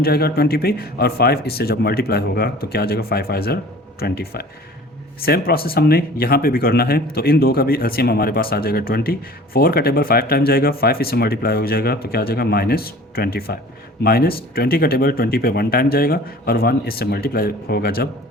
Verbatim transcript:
जाएगा ट्वेंटी पे, और फाइव इससे जब मल्टीप्लाई होगा तो क्या आ जाएगा, फाइव फाइव ज़र ट्वेंटी फाइव। सेम प्रोसेस हमने यहाँ पे भी करना है, तो इन दो का भी एलसीएम हमारे पास आ जाएगा ट्वेंटी। फोर का टेबल फाइव टाइम जाएगा, फाइव इससे मल्टीप्लाई हो जाएगा तो क्या आ जाएगा, minus twenty five. Minus twenty का टेबल ट्वेंटी पे वन टाइम जाएगा, और वन इससे मल्टीप्लाई होगा जब